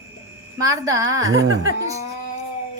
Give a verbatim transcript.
ಮಾಡ್ದ